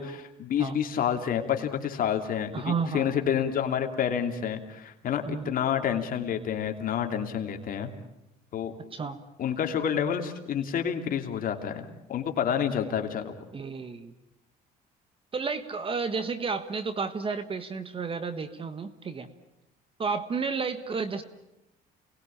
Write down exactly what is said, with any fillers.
बीस हाँ बीस साल से हैं, पच्चीस पच्चीस साल से हैं, क्योंकि हाँ हाँ सीनियर सिटीजन जो हमारे पेरेंट्स हैं, है ना, हाँ। इतना टेंशन लेते हैं, इतना टेंशन लेते हैं, तो अच्छा। उनका शुगर लेवल्स इनसे भी इंक्रीज हो जाता है, उनको पता नहीं चलता है बेचारों को। ओके। तो लाइक जैसे कि आपने तो काफी सारे पेशेंट्स वगैरह देखे होंगे, ठीक है। तो आपने लाइक जैसे